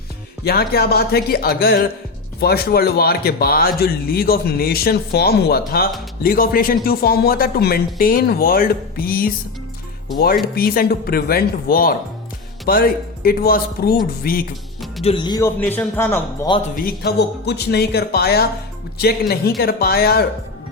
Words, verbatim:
यहाँ क्या बात है कि अगर फर्स्ट वर्ल्ड वॉर के बाद जो लीग ऑफ नेशन फॉर्म हुआ था, लीग ऑफ नेशन क्यों फॉर्म हुआ था? To maintain world peace world peace and to prevent war. पर इट वॉज प्रूव्ड वीक। जो लीग ऑफ नेशन था ना, बहुत वीक था, वो कुछ नहीं कर पाया, चेक नहीं कर पाया